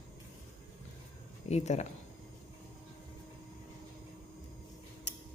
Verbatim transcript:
ಈ ಥರ